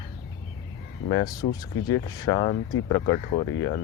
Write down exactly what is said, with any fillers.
महसूस कीजिए एक शांति प्रकट हो रही है।